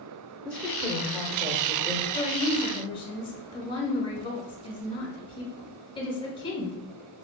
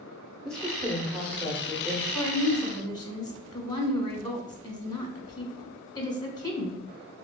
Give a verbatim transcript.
This is pretty contrasting. For ancient traditions, the one who revolts is not the people, it is the king.